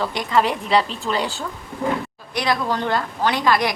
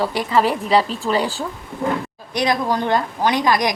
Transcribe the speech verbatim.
তো কে খাবে জিলাপি চলে এসো। এই দেখো বন্ধুরা, অনেক আগে